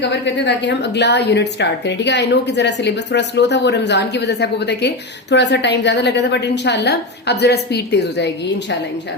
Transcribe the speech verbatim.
Cover करते हैं ताकि हम अगला यूनिट स्टार्ट करें। ठीक है, आई नो कि जरा सिलेबस थोड़ा स्लो था, वो रमजान की वजह से आपको पता है कि थोड़ा सा टाइम ज्यादा लगा था, बट इंशाल्लाह अब जरा स्पीड तेज हो जाएगी इंशाल्लाह इंशाल्लाह।